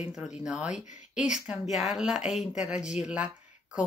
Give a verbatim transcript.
dentro di noi e scambiarla e interagirla con